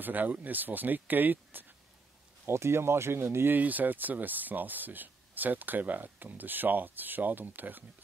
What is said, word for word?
Verhältnis, wo es nicht geht, auch diese Maschine nie einsetzen, wenn es nass ist. Es hat keinen Wert und es ist schade, es ist schade um die Technik.